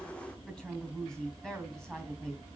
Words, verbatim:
returned the woozy very decidedly.